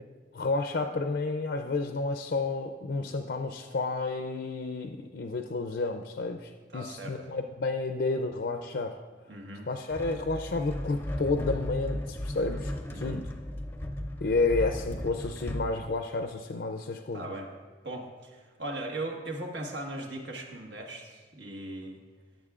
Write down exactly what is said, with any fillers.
Relaxar para mim às vezes não é só me sentar no sofá e, e ver televisão, percebes? Tá Isso certo. não é bem a ideia de relaxar. Uhum. Relaxar é relaxar do corpo todo, da mente, percebes? Tudo. E é, é assim que eu associo mais relaxar, associo mais essas coisas. Tá bem. Bom, olha, eu, eu vou pensar nas dicas que me deste e